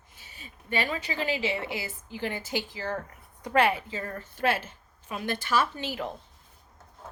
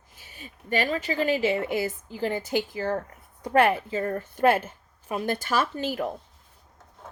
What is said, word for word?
Then what you're going to do is you're going to take your thread, your thread from the top needle,